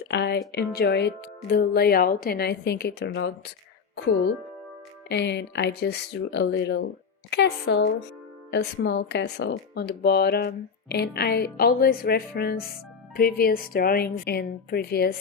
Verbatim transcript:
I enjoyed the layout and I think it turned out cool. And I just drew a little castle, a small castle on the bottom. And I always reference previous drawings and previous